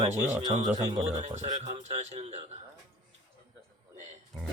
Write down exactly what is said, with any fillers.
하고요. 전자상거래라고 하겠어요. 감사하시는 데가. 네. 음.